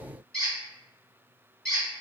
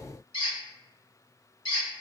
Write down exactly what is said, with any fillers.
(no speech)